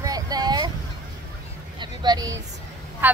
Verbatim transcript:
Right there. Everybody's